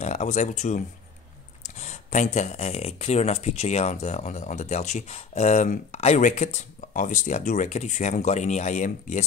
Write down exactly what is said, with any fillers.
uh, I was able to paint a, a clear enough picture here on the on the on the Delchi. Um, I wreck it. Obviously, I do wreck it. If you haven't got any I M, yes,